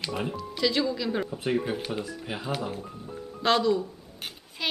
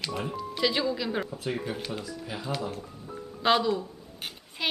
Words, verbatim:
아니? 돼지고기는 별로. 갑자기 배고파졌어. 배 하나도 안 고팠네. 나도.